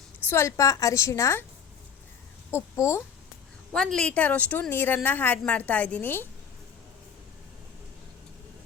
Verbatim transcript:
ಸ್ವಲ್ಪ ಅರಿಶಿಣ, ಉಪ್ಪು, ಒಂದು ಲೀಟರಷ್ಟು ನೀರನ್ನು ಆ್ಯಡ್ ಮಾಡ್ತಾ ಇದ್ದೀನಿ.